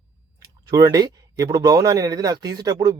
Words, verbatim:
చూడండి ఇప్పుడు brown onion అనేది నాకు తీసేటప్పుడు